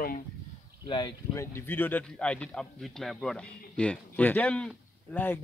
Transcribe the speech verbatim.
from like when the video that I did up with my brother. Yeah. For yeah. them, like